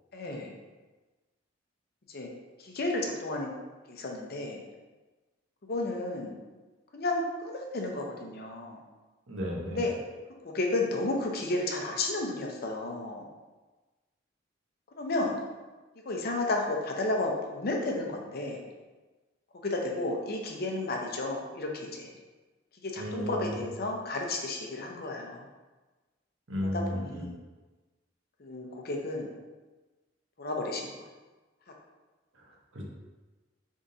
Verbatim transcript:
예. 이제 기계를 작동하는 게 있었는데 그거는 그냥 끄면 되는 거거든요. 근데 네네. 그 고객은 너무 그 기계를 잘 아시는 분이었어요. 그러면 "이거 이상하다." 하고 봐 달라고 하면 보면 되는 건데 거기다 대고 "이 기계는 말이죠." 이렇게 이제 기계 작동법에 음. 대해서 가르치듯이 얘기를 한 거예요. 그러다 보니 음. 그 고객은 돌아버리신 거예요 확. 그렇